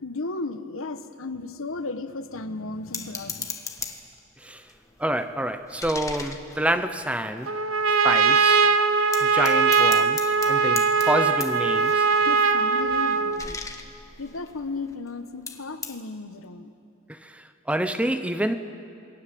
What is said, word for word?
Dune, yes, I'm so ready for standworms and philosophy. All right, all right. So, um, the land of sand, spice, giant worms, and the impossible names. You're finally ready. Prepare for me pronouncing half the names wrong. Honestly, even